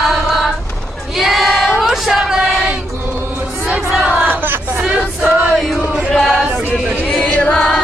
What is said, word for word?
Jeho šalenku si vzala, srdce ju razila.